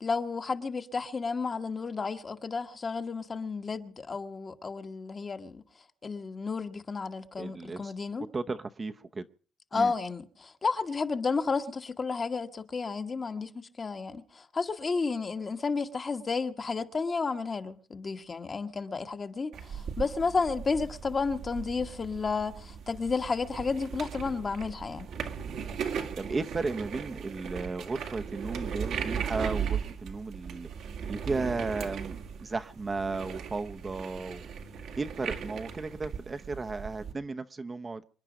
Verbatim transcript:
لو حد بيرتاح ينام على نور ضعيف أو كده، هاشغّل له مثلًا ليد أو أو اللي هي ال النور اللي بيكون على الكم ال الكومودينو. السبوتات الخفيف وكده. إمم. آه، يعني لو حد بيحب الضلمة خلاص نطفّي كل حاجة it's okay عادي ما عنديش مشكلة يعني، هاشوف إيه يعني الإنسان بيرتاح إزاي بحاجات تانية وأعملها له تضيف يعني أيًا كان بقى إيه الحاجات دي، بس مثلًا الbasics طبعًا التنضيف، ال تجديد الحاجات، الحاجات دي كلّها طبعًا باعملها يعني. طب إيه الفرق ما بين ال غرفة النوم اللي هي مريحة وغرفة النوم ال اللي فيها زحمة وفوضى و إيه الفرق؟ ما هو كده، كده في الآخر ه هتنامي نفس النومة